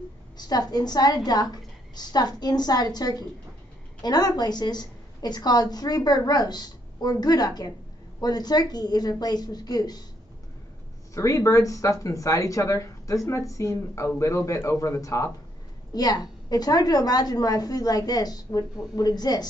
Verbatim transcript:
stuffed inside a duck, stuffed inside a turkey. In other places, it's called three-bird roast, or gooducken, where the turkey is replaced with goose. Three birds stuffed inside each other? Doesn't that seem a little bit over the top? Yeah, it's hard to imagine why a food like this would, would exist.